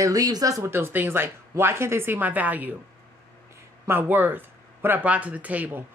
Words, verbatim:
It leaves us with those things like, why can't they see my value, my worth, what I brought to the table?